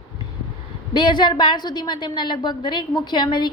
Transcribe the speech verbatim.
બે હજાર બાર સુધીમાં તેમના લગભગ દરેક મુખ્ય અમેરિકન